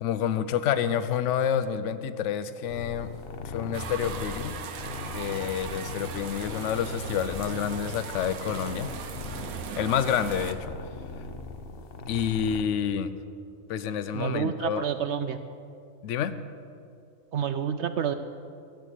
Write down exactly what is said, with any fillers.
como con mucho cariño, fue uno de dos mil veintitrés que fue un Estéreo Picnic. Que el Estéreo Picnic es uno de los festivales más grandes acá de Colombia, el más grande de hecho. Y pues en ese Como el Ultra, pero momento, de Colombia. dime. Como el Ultra, pero de